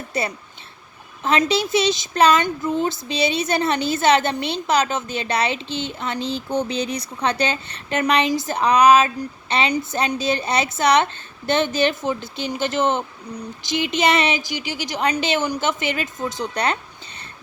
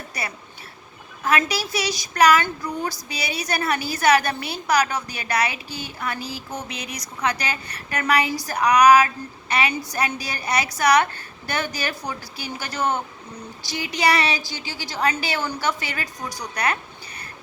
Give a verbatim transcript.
सकते हैं। Hunting fish, plant, roots, berries and honeys are the main part of their diet, की हनी को, berries को खाते हैं। Termites are ends and their eggs are the their food, कि इनका जो चींटियाँ हैं, चींटियों के जो अंडे हैं उनका फेवरेट फूड्स होता है।